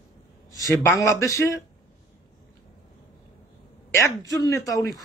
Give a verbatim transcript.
সে বাংলাদেশে একজন নেতা উনি